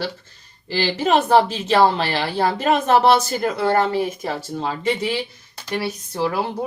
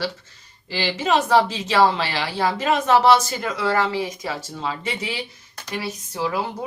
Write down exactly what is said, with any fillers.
biraz daha bilgi almaya, yani biraz daha bazı şeyleri öğrenmeye ihtiyacın var dedi demek istiyorum.